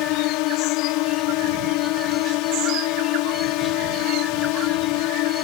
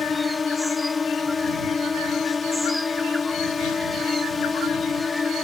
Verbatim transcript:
(no speech)